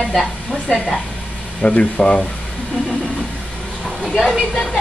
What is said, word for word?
That. What's that? That? I'll do five. You gotta make that.